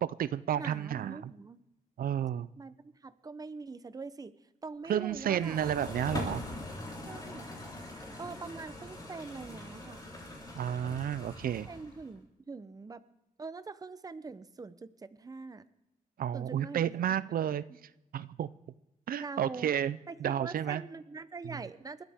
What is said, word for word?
ปกติคุณตองหนาทำหนาด้วยเหรอเออไม้บรรทัดก็ไม่มีซะด้วยสิตองคไม่รึ่งรู้เซว่านอะไรแบบเนี้ยเหรอใช่เออประมาณครึ่งเซนอะไรอย่างเงี้ยค่ะอ่าโอเคเซนถึงถึงแบบเออน่าจะครึ่งเซนถึงศูนย์จุดเจ็ดห้าอ๋อศูนย์จุดอุ้ยห้าหรือเป๊ะมากศูนย์จุดเจ็ดห้าเลย เอา เดาโอเคแต่คิดเดาใช่ไหม ว่าเส้นหนึ่งน่าจะใหญ่น่าจะ